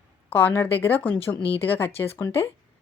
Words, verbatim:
corner దగ్గర కొంచెం నీట్గా కట్ చేసుకుంటే